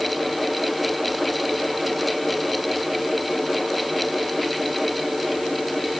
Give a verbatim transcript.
(no speech)